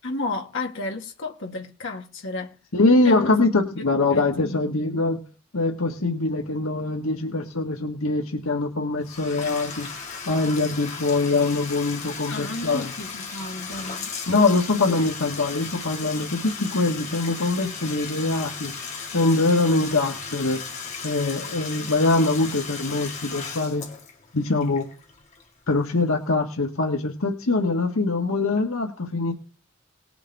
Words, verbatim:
Ah, mo, ah, che è lo scopo del carcere. Sì, Eh, ho non capito, sì, sapevo però dai, questo. tesoro, di- non non è possibile che no- dieci persone su dieci che hanno commesso reati agli al di fuori hanno voluto No, non conversare. tutti si salvano. No, non sto parlando di salvare, io sto parlando che tutti quelli che hanno commesso dei reati quando erano in carcere eh, e ma hanno avuto i permessi per fare, diciamo, per uscire da carcere e fare certe azioni, alla fine un modo o nell'altro finì